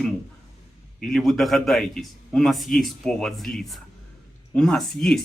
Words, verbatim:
Или вы догадаетесь, у нас есть повод злиться. У нас есть